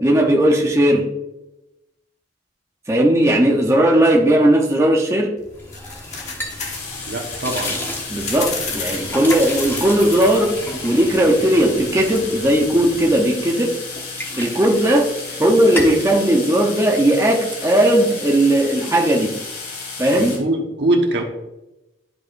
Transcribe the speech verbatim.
ليه ما بيقولش شير؟ فاهمني؟ يعني زرار اللايك بيعمل نفس زرار الشير؟ لا طبعا بالظبط. يعني كل كل زرار وليه كرايتيريا بتتكتب زي كود كده بيتكتب، الكود ده هو اللي بيخلي الزرار ده ياكت از الحاجه دي، فاهم؟ كود كود